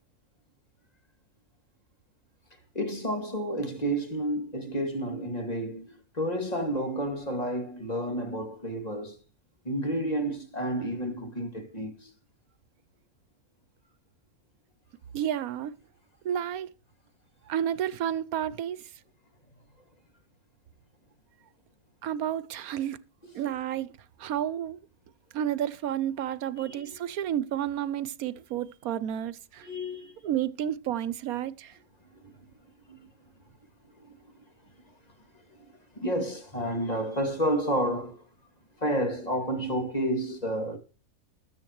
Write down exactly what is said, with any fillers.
It's also educational, educational in a way. Tourists and locals alike learn about flavors, ingredients, and even cooking techniques. Yeah, like another fun part is about like how another fun part about is social environment street food corners meeting points, right? Yes, and uh, festivals or fairs often showcase uh,